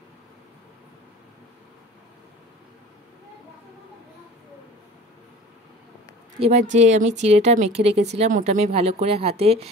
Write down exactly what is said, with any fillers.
এবার যে আমি চিড়েটা মেখে রেখেছিলাম ওটা আমি ভালো করে হাতে